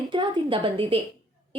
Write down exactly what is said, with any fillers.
ಕೇಂದ್ರದಿಂದ ಬಂದಿದೆ.